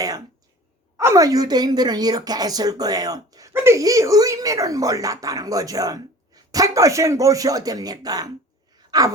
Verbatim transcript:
아마 유대인들은 이렇게 했을 거예요. 근데 이 의미는 몰랐다는 거죠. 택하신 곳이 어딥니까?